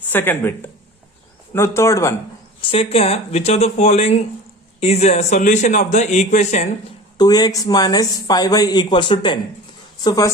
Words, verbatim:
second bit. Now third one, check uh, which of the following is a solution of the equation two x minus five y equals to ten. So first